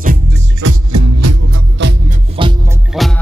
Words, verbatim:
(no speech)